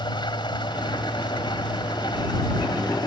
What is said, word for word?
(no speech)